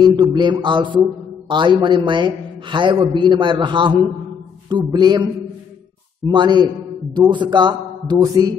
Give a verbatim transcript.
to blame also, आई माने मैं, have been मैं रहा हूँ, टू ब्लेम माने दोष का, दोषी,